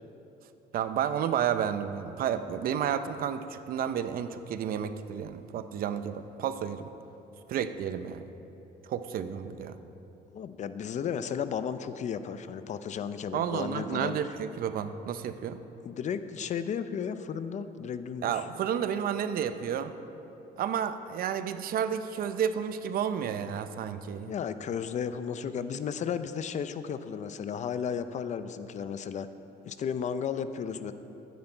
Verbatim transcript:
Ya ben onu bayağı beğendim yani. Baya- Benim hayatım kanka küçüklüğümden beri en çok yediğim yemektir yani. Patlıcanlı kebap. Paso yerim. Sürekli yerim yani. Çok seviyorum bir de ya. Ya bizde de mesela babam çok iyi yapar. Hani patlıcanlı kebap, Allah Allah. anne falan. Nerede yapıyor ki baban? Nasıl yapıyor? Direkt şeyde yapıyor ya, fırında. Direkt Ya dümdüz. fırında benim annem de yapıyor. Ama yani bir dışarıdaki közde yapılmış gibi olmuyor ya sanki. Ya közde yapılması çok. Ya biz mesela, bizde şey çok yapılır mesela. Hala yaparlar bizimkiler mesela. İşte bir mangal yapıyoruz.